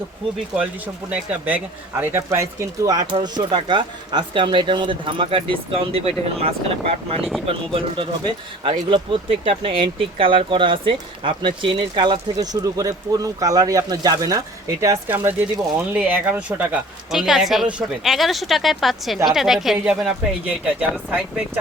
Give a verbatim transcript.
খুবই কোয়ালিটি সম্পূর্ণ একটা ব্যাগ, আর এটা প্রাইস কিন্তু আঠারোশো টাকা। আজকে আমরা এটার মধ্যে ধামাকার ডিসকাউন্ট দেবো। এটা মাঝখানে পার্ট মানি জিপার মোবাইল হোল্ডার হবে, আর এগুলো প্রত্যেকটা আপনার অ্যান্টিক কালার করা আছে। আপনার চেনের কালার থেকে শুরু করে কোনো কালারই আপনার যাবে না। এটা আজকে আমরা দিয়ে দিব অনলি এগারোশো টাকা। অনলি এগারোশো এগারোশো টাকায় পাচ্ছেন। এটা দেখেন পেয়ে যাবেন আপনি এই যে এটা যারা সাইড ব্যাগ